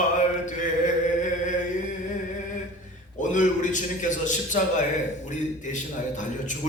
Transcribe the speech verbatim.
오늘 우리 주님께서 십자가에 우리 대신하여 달려 죽을